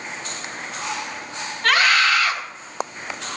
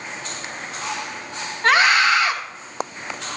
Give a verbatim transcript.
(no speech)